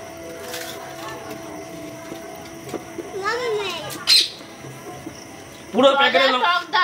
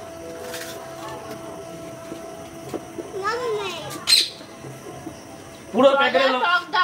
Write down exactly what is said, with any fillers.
পুরো প্যাকেটে